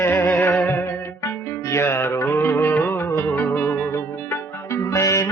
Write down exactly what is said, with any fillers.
यारो मैं